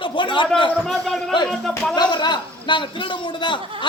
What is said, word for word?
நாங்க திருட மூடுதான்